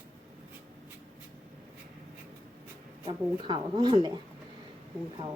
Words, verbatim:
กระปุงเขาเท่านั้นแหละกระปุงเขา